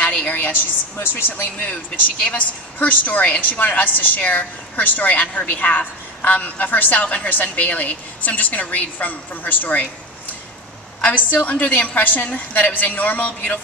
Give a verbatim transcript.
area. She's most recently moved, but she gave us her story, and she wanted us to share her story on her behalf, um, of herself and her son Bailey. So I'm just going to read from, from her story. I was still under the impression that it was a normal, beautiful